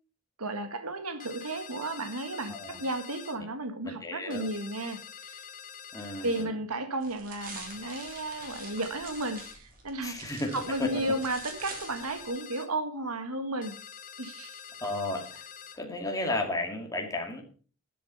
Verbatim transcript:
Gọi là, cách đối nhân xử thế của bạn ấy á bạn, cách À, giao tiếp của bạn đó mình cũng mình học rất là hiểu. nhiều nha. Vì À. mình phải công nhận là bạn ấy á, gọi là, giỏi hơn mình, nên là học được nhiều mà tính cách của bạn ấy cũng, kiểu, ôn hòa hơn mình. Ờ, có nghĩa có nghĩa là bạn bạn cảm